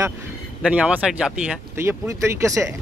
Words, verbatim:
धनियावा side जाती है। तो ये पूरी तरीके से